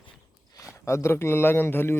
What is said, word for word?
अद्रकला लागण झाली